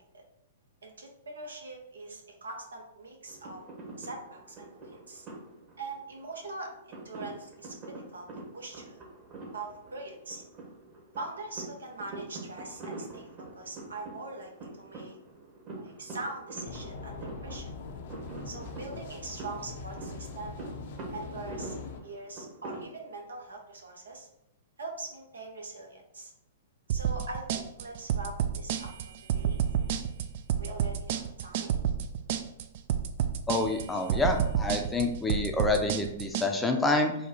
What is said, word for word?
Entrepreneurship is a constant mix of setbacks and wins, and emotional endurance is critical to push through tough periods. Founders who can manage stress and stay focused are more likely to make a sound decision under pressure. So building a strong support system, mentors, peers, or even mental health resources helps maintain resilience. So I think let's wrap this up for today. We already have time. Oh, y- oh yeah, I think we already hit the session time.